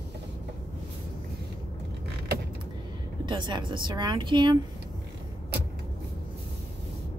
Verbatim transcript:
It does have the surround cam.